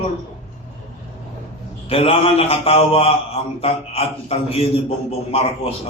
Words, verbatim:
Kailangan nakatawa ang ating tanggihan ni Bongbong Marcos